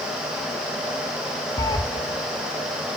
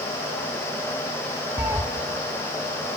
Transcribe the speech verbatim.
(no speech)